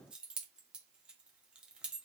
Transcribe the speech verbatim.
(no speech)